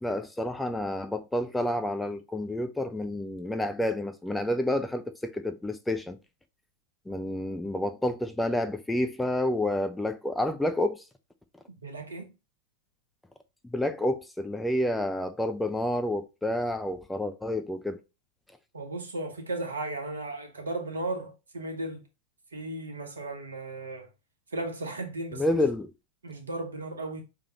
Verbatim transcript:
لا الصراحة أنا بطلت ألعب على الكمبيوتر من من إعدادي مثلا، من إعدادي بقى دخلت في سكة البلاي ستيشن. من ما بطلتش بقى لعب فيفا وبلاك، عارف بلاك أوبس؟ بلاك ايه؟ بلاك أوبس اللي هي ضرب نار وبتاع وخرايط وكده. هو بص، هو في كذا حاجه يعني. انا كضرب نار في ميدل، في مثلا آه، في لعبه صلاح الدين، بس مش ميدل. مش ضرب نار قوي.